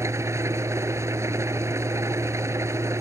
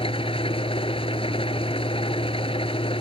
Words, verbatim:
(no speech)